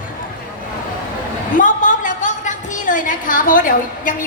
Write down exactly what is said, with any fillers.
มอบมอบแล้วก็นั่งที่เลยนะคะเพราะว่าเดี๋ยวยังมี